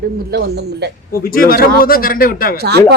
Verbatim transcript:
முல்லை ஒண்ணும் இல்ல. விஜய் வரும்போது தான் கரண்டே விட்டாங்க.